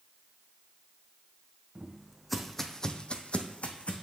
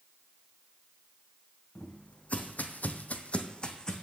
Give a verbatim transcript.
(no speech)